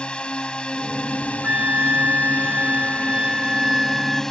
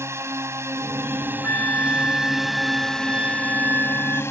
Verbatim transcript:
(no speech)